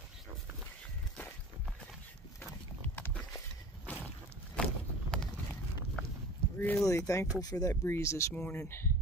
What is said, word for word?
Really thankful for that breeze this morning.